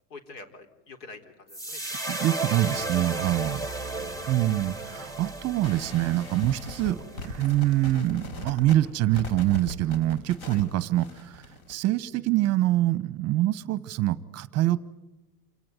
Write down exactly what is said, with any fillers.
置いてるのはやっぱり良くないという感じですかね。良くないですね。はい。うん。あとはですね、なんかもう一つ、うーん、あ、見るっちゃ見ると思うんですけども、結構なんかその、政治的にあの、ものすごくその偏っ